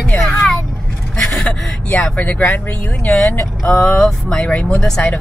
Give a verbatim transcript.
Yeah, for the grand reunion of my Raimundo side of